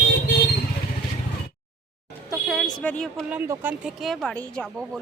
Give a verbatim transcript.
তো ফ্রেন্ডস বেরিয়ে পড়লাম দোকান থেকে, বাড়ি যাব বলে।